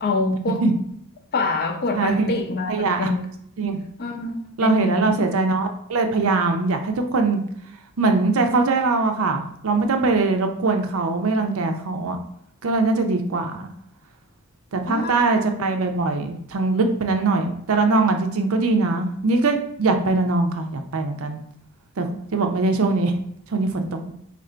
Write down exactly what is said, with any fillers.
เอาพวกฝาขวดพลาสติกมาพยายามจริงเราเห็นแล้วเราเสียใจเนาะเลยพยายามอยากให้ทุกคนเหมือนใจเขาใจเราอะค่ะเราไม่ต้องไปรบกวนเขาไม่รังแกเขาอะก็เลยน่าจะดีกว่าแต่ภาคใต้จะไปบ่อยๆทางลึกไปนั้นหน่อยแต่ระนองอ่ะจริงๆก็ดีนะนี่ก็อยากไประนองค่ะอยากไปเหมือนกันแต่จะบอกไม่ได้ช่วงนี้ช่วงนี้ฝนตก